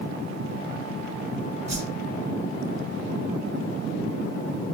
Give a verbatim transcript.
(no speech)